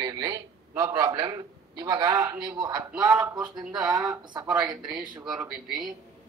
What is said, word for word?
ಇರ್ಲಿ, no problem. ಇವಾಗ ನೀವು ಹದಿನಾಲ್ಕು ವರ್ಷದಿಂದ ಸಫರ್ ಆಗಿದ್ರಿ, ಶುಗರ್ ಬಿ ಪಿ.